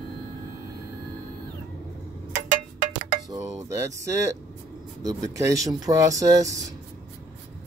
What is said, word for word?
So that's it. Lubrication process.